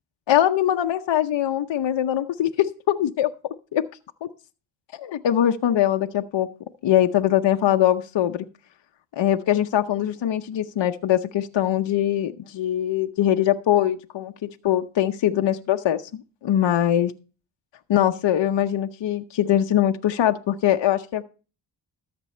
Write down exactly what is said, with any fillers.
Ela me mandou mensagem ontem, mas eu ainda não consegui responder. Eu vou ver o que aconteceu. Eu vou responder ela daqui a pouco. E aí talvez ela tenha falado algo sobre. É, porque a gente estava falando justamente disso, né? Tipo, dessa questão de, de, de rede de apoio, de como que, tipo, tem sido nesse processo. Mas, nossa, eu imagino que, que tenha sido muito puxado, porque eu acho que é